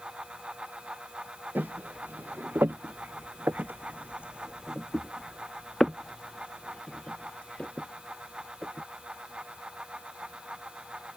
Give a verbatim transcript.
(no speech)